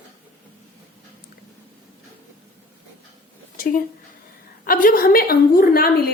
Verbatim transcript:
ठीक है। अब जब हमें अंगूर ना मिले